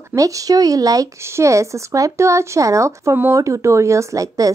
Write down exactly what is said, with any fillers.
Make sure you like, share, subscribe to our channel for more tutorials like this.